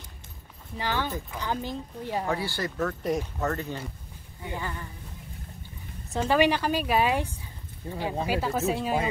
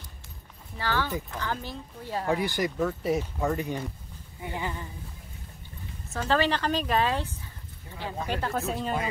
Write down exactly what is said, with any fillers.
No, aming kuya. How do you say birthday party? In Ayan. So, dawin na kami guys. Ayan, pakita ko sa inyo yung